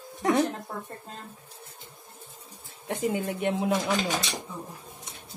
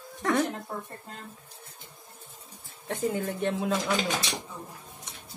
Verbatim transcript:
Hindi siya na perfect, ma'am. Kasi nilagyan mo ng ano. Oo.